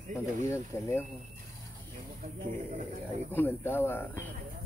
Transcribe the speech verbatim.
cuando vi el teléfono, que ahí comentaba